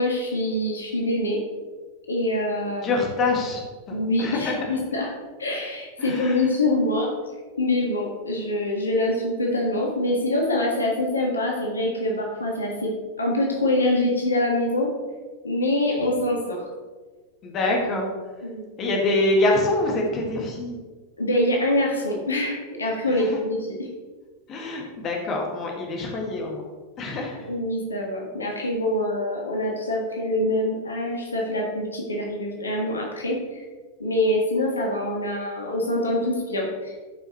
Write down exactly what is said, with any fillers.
Moi, je suis je suis l'aînée et heu, Dure tâche. oui, c'est ça, c'est tombé sur moi, mais bon, je je l'assume totalement. Mais sinon, ça va, c'est assez sympa. C'est vrai que parfois, c'est assez un peu trop énergétique à la maison, mais on s'en sort. D'accord. Mmh. Et il y a des garçons ou vous êtes que des filles? Beh, il y a un garçon et après on est que des filles. D'accord, bon, il est choyé au moins. Oui, ça va. Mais après bon, heu, on a tous à peu près le même âge, sauf la plus petite, elle arrive vraiment après. Mais sinon ça va, on a on s'entend tous bien.